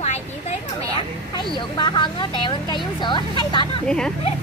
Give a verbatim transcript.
Ngoài chị Tiến á mẹ, thấy dượng ba Hân á trèo lên cây vú sữa, thấy bển không? Vậy hả?